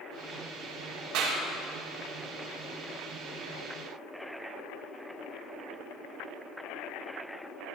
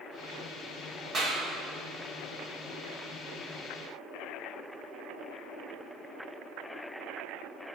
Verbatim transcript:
(no speech)